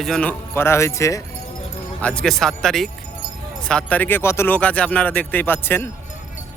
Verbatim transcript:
আয়োজন করা হয়েছে আজকে সাত তারিখ সাত তারিখে কত লোক আছে আপনারা দেখতেই পাচ্ছেন।